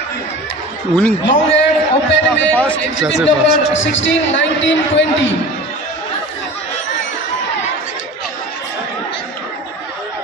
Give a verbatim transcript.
Winning. Long air, open main, exhibit number sixteen, nineteen, twenty.